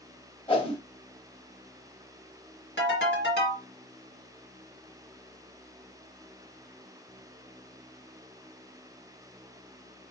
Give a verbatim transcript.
(no speech)